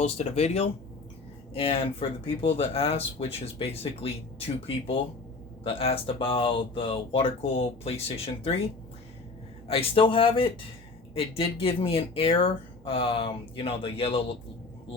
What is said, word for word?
posted a video, and for the people that asked, which is basically two people that asked about the water-cooled PlayStation three, I still have it. It did give me an error, um, you know, the yellow